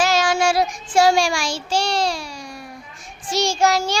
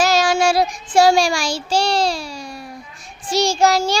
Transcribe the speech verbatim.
అన్నారు. సో మేమైతే శ్రీకన్య